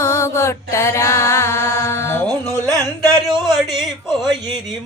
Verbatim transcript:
గొట్టరా మౌనులందరూ ఓడిపోయిరి